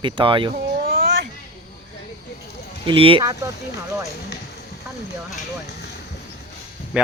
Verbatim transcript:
ปิดต่ออยู่อีหลีค่าตัวฟรีหาร้อยท่านเดียวหาร้อย